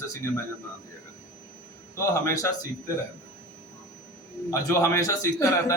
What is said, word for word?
Senior manager बना दिया। तो हमेशा सीखते रहना, और जो हमेशा सीखता रहता है